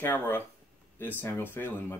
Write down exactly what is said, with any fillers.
camera is Samuel Phelan, my